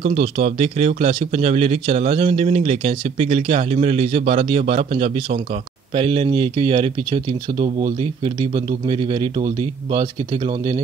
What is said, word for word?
Welcome दोस्तों, आप देख रहे हो क्लासिक पंजाबी लिरिक चैनल। आज हम हिंदी मीनिंग लेके आए सिप्पी गिल के हाल ही में रिलीज है बारह दिया बारह पंजाबी सॉन्ग का। पहली लाइन ये कि यारे पीछे तीन सौ दो बोल दी, फिर दी बंदूक मेरी वैरी टोल दी, बाज किथे गलाउंदे ने